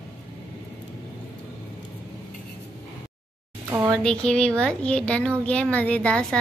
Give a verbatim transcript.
और देखिए व्यूअर, ये डन हो गया है मज़ेदार सा